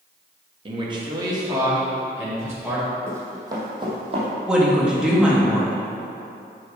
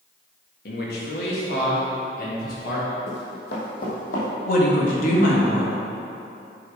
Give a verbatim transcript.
in which Phileas Fogg and Passepartout. What are you going to do, my boy?